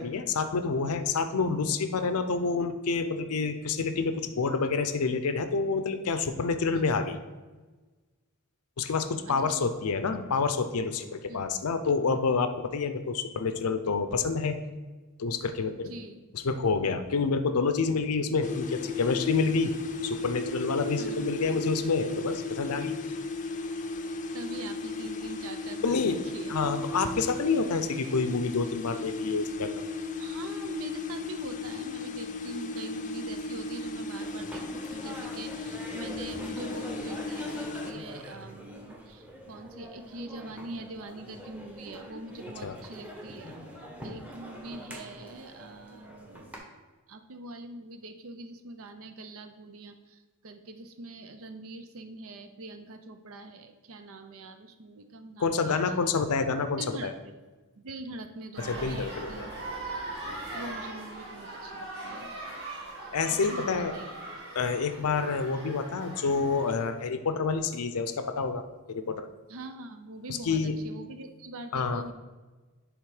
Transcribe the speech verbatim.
नहीं है, साथ में तो वो है, साथ में लूसीफर है ना, तो वो उनके मतलब ये क्रिश्चियनिटी में कुछ गॉड वगैरह से रिलेटेड है, तो वो मतलब क्या सुपरनेचुरल में आ गई, उसके पास कुछ पावर्स होती है ना, पावर्स होती है लूसीफर के पास ना, तो अब आपको पता ही है मेरे को सुपरनेचुरल तो पसंद है, तो उस करके मैं उसमें खो गया, क्योंकि मेरे को दोनों चीज़ मिल गई उसमें, उनकी अच्छी केमिस्ट्री मिल गई, सुपरनेचुरल वाला भी मिल गया मुझे उसमें, तो बस पसंद आ गई। नहीं हाँ, तो आपके साथ नहीं होता ऐसे कि कोई मूवी दो तीन बार देख ली इस तरह का? हाँ मेरे साथ भी होता है, मैं भी देखती हूँ, कई मूवीज ऐसी होती है जो मैं बार बार देख सकती हूँ, जैसे कि मैंने दो मूवीज देखी है, कौन सी, एक ये जवानी है दीवानी करके मूवी है, वो मुझे बहुत अच्छा अच्छी लगती है। एक मूवी है अ, आपने वो वाली मूवी देखी होगी जिसमें गाना है गल्ला गुड़िया करके, जिसमें रणवीर सिंह है, प्रियंका चोपड़ा है, क्या नाम है यार उस मूवी का, नाम कौन सा भूल गाना, गई। कौन सा बताया, गाना कौन सा दिल बताया? धड़कने, दिल धड़कने दो अच्छा दिल धड़कन। दिल धड़कने, वो मुझे मूवी बहुत अच्छी लगती है, ऐसे ही पता है, जी। अ, एक बार वो भी हुआ था जो हैरी पॉटर वाली सीरीज है उसका पता होगा, हैरी पॉटर हाँ हाँ वो भी उसकी बहुत अच्छी है, वो भी जितनी बार देखो हाँ